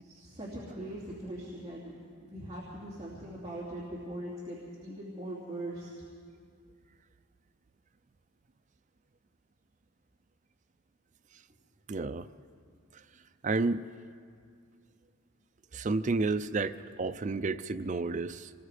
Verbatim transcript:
such a grave situation and we have to do something about it before it gets even more worse. Yeah. And something else that often gets ignored is